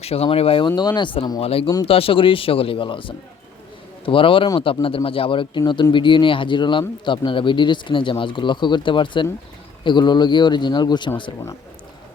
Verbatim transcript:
খামারি ভাই বন্ধুগণ আসসালামু আলাইকুম। তো আশা করি সকলেই ভালো আছেন। তো বরাবরের মতো আপনাদের মাঝে আবার একটি নতুন ভিডিও নিয়ে হাজির হলাম। তো আপনারা ভিডিওর স্ক্রিনে যে মাছগুলো লক্ষ্য করতে পারছেন এগুলো হলো গিয়ে অরিজিনাল গুরসা মাছের পোনা।